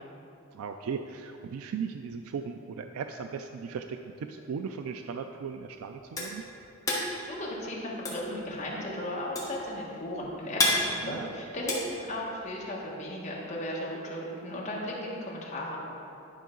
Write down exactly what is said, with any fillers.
Ah, okay. Und wie finde ich in diesen Foren oder Apps am besten die versteckten Tipps, ohne von den Standardtouren erschlagen zu werden? Suche gezielt nach Begriffen wie Geheimtitel oder Aufsätze in den Foren. In Apps wie TikTok, da hilft es auch, Filter für weniger bewährte Routen und einen Blick in die Kommentare.